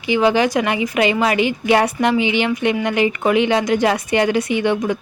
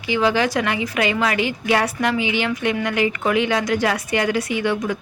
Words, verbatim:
ಇವಾಗ ಚೆನ್ನಾಗಿ ಫ್ರೈ ಮಾಡಿ ಗ್ಯಾಸ್ನ ಮೀಡಿಯಂ ಫ್ಲೇಮ್ನಲ್ಲೇ ಇಟ್ಕೊಳ್ಳಿ, ಇಲ್ಲಾಂದರೆ ಜಾಸ್ತಿ ಆದರೆ ಸೀದೋಗ್ಬಿಡುತ್ತೆ.